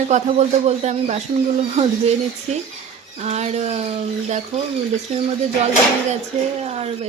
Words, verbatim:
কথা বলতে বলতে আমি বাসনগুলো ধুয়ে নিচ্ছি। আর দেখো বেসিনের মধ্যে জল জমে গেছে আর